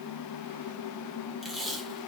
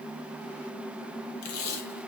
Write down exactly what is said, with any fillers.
(no speech)